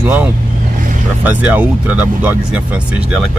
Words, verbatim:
João, para fazer a ultra da bulldogzinha francês dela, que